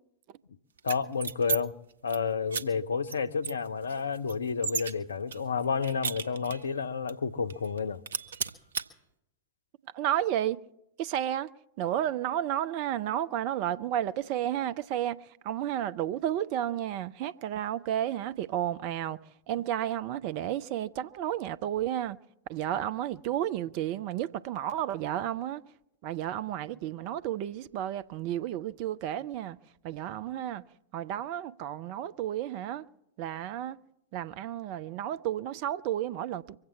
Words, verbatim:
Đó, buồn cười không? Ờ, để có cái xe trước nhà mà đã đuổi đi rồi, bây giờ để cả cái chỗ Hòa bao nhiêu năm người ta nói tí là lại khùng khùng khùng lên rồi. Nói gì? Cái xe nữa nói nói ha, nói qua nói lại cũng quay là cái xe ha, cái xe ông ha là đủ thứ hết trơn nha, hát karaoke hả thì ồn ào, em trai ông á thì để xe chắn lối nhà tôi ha, bà vợ ông á thì chúa nhiều chuyện, mà nhất là cái mỏ bà vợ ông á, bà vợ ông ngoài cái chuyện mà nói tôi đi shipper ra còn nhiều cái vụ tôi chưa kể nha. Bà vợ ông ha hồi đó còn nói tôi á hả là làm ăn rồi nói tôi nói xấu tôi mỗi lần tôi